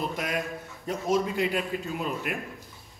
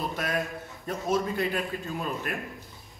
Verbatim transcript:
होता है या और भी कई टाइप के ट्यूमर होते हैं।